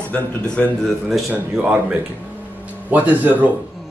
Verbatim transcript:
than to defend the definition you are making. What is their role?